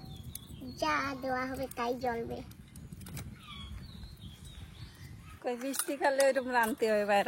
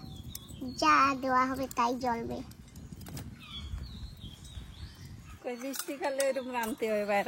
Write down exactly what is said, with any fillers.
যা দেওয়া হবে তাই জ্বলবে। কই বৃষ্টি কালে এরকম রানতে হয় বাইরে।